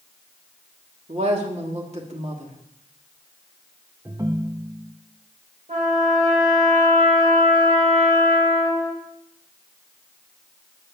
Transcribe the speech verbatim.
The wise woman looked at the mother.